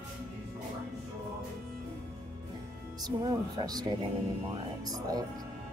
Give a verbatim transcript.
It's not frustrating anymore. It's like